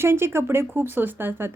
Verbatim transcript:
पुरुषांचे कपडे खूप स्वस्त असतात